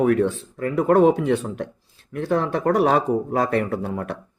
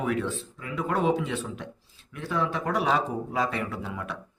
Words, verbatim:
Videos రెండు కూడా open చేసి ఉంటాయి, మిగతాదంతా కూడా లాక్ లాక్ అయి ఉంటుంది అనమాట.